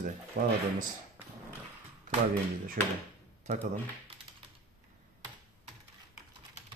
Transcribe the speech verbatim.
bağladığımız klavyemizi de şöyle takalım.